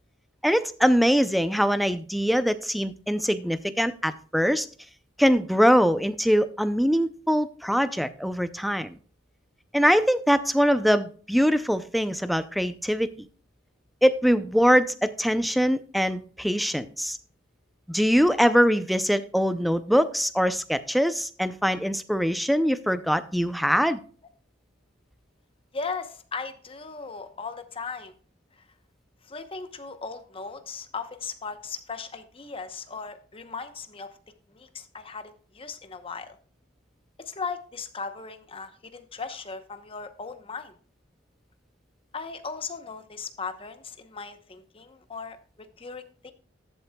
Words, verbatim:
And it's amazing how an idea that seemed insignificant at first can grow into a meaningful project over time. And I think that's one of the beautiful things about creativity. It rewards attention and patience. Do you ever revisit old notebooks or sketches and find inspiration you forgot you had? Yes, I do all the time. Flipping through old notes often sparks fresh ideas or reminds me of techniques I hadn't used in a while. It's like discovering a hidden treasure from your own mind. I also notice patterns in my thinking or recurring tic-